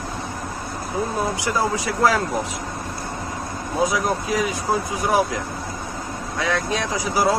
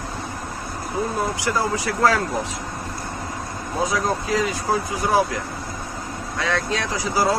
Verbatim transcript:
No, przydałby się głębocz. Może go kiedyś w końcu zrobię. A jak nie, to się dorobię.